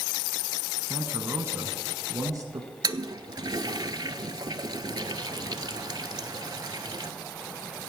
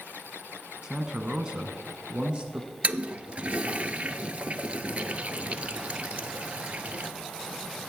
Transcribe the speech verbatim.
Santa Rosa wants the...